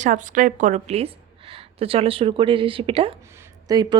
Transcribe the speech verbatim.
Subscribe করো please. তো চলো শুরু করি রেসিপিটা। তো এই